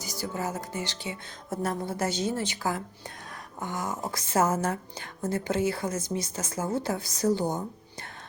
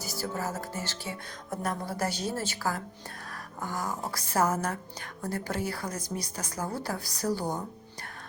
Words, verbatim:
Брали книжки. Одна молода жіночка, Оксана. Вони приїхали з міста Славута в село.